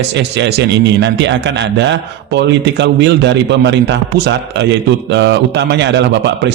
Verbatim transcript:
S S C S N ini nanti akan ada political will dari pemerintah pusat, yaitu uh, utamanya adalah Bapak Presiden